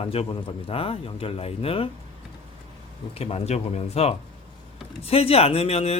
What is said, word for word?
만져보는 겁니다. 연결 라인을 이렇게 만져보면서 세지 않으면은